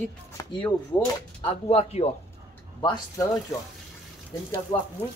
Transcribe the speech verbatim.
E eu vou aguar aqui, ó, bastante, ó. Tem que aguar com muito